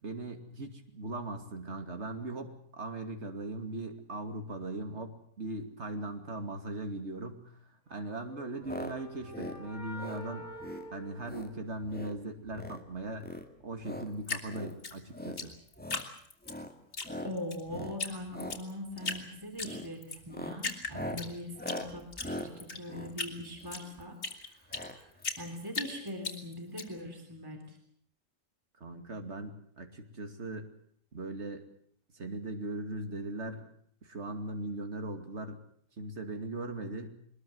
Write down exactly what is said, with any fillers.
Beni hiç bulamazsın kanka. Ben bir hop Amerika'dayım, bir Avrupa'dayım, hop bir Tayland'a masaja gidiyorum. Hani ben böyle dünyayı keşfetmeye, dünyadan hani her ülkeden bir lezzetler tatmaya o şekilde bir kafadayım açıkçası. Oo kanka o zaman sen bize de öğretsin ya. Yani böyle sana böyle bir iş varsa yani bize de iş verirsin, biz de görürsün belki. Kanka ben açıkçası böyle seni de görürüz dediler. Şu anda milyoner oldular. Kimse beni görmedi.